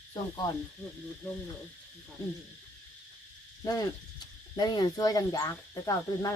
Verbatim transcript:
ช่วงก่อนหลุดหลุดลงเลยแล้วแล้วอย่างช่วยจังอยากแต่เก่าตื่นมา